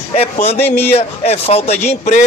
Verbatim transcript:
é pandemia, é falta de emprego.